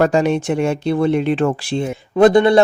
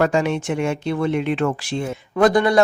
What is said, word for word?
पता नहीं चलेगा कि वो लेडी रॉक्सी है। वो दोनों